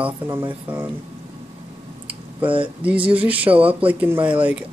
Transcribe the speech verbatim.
often on my phone. But these usually show up like in my like